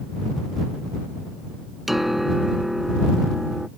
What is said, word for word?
(no speech)